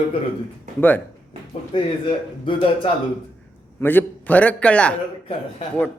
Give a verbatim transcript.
करत होती. बर फक्त हे दूध चालू म्हणजे फरक कळला पोट